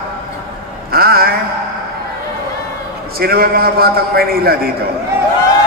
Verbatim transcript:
Ah, sino ba mga batang Maynila dito?